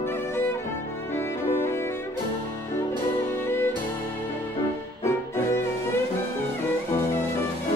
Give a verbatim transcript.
(no speech)